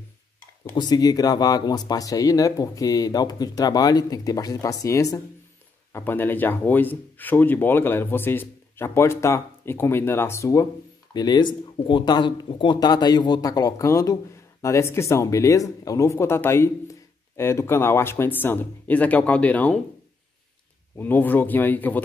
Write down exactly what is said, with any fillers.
eu consegui gravar algumas partes aí, né? Porque dá um pouquinho de trabalho, tem que ter bastante paciência. A panela de arroz, show de bola, galera. Vocês já podem estar encomendando a sua, beleza? O contato, o contato aí eu vou estar colocando na descrição, beleza? É o novo contato aí é, do canal Arte com Andy Sandro. Esse aqui é o caldeirão, o novo joguinho aí que eu vou